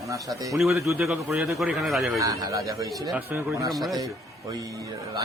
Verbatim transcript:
ওনার সাথে উনি যুদ্ধে কাউকে পরাজিত করে এখানে রাজা হয়েছিলেন। হ্যাঁ রাজা হয়েছিলেন। ওই